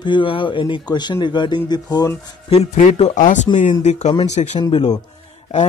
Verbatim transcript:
If you have any question regarding the phone, feel free to ask me in the comment section below.